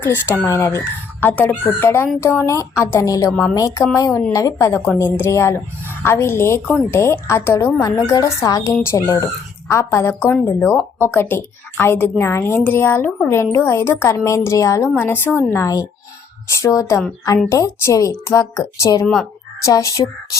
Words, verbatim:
క్లిష్టమైనది. అతడు పుట్టడంతోనే అతనిలో మమేకమై ఉన్నవి పదకొండు ఇంద్రియాలు. అవి లేకుంటే అతడు మనుగడ సాగించలేడు. ఆ పదకొండులో ఒకటి ఐదు జ్ఞానేంద్రియాలు, రెండు ఐదు కర్మేంద్రియాలు, మనసు ఉన్నాయి. శ్రోతం అంటే చెవి, త్వక్ చర్మం, చక్షు